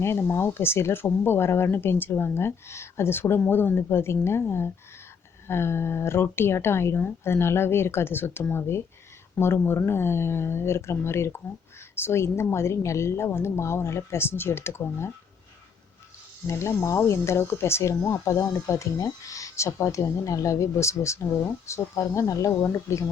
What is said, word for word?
இந்த மாவு பிசையில ரொம்ப வர வரன்னு பெஞ்சிருவாங்க. அது சுடும் போது வந்து பார்த்திங்கன்னா ரொட்டியாட்டம் ஆகிடும். அது நல்லாவே இருக்காது, சுத்தமாகவே மொறு மொறுன்னு இருக்கிற மாதிரி இருக்கும். ஸோ இந்த மாதிரி நல்லா வந்து மாவு நல்லா பிசைஞ்சு எடுத்துக்கோங்க. நல்லா மாவு எந்த அளவுக்கு பிசைகிறோமோ அப்போ தான் வந்து பார்த்திங்கன்னா சப்பாத்தி வந்து நல்லாவே பொசு பொசுன்னு வரும். ஸோ பாருங்கள், நல்லா உருண்டை பிடிக்கணும்.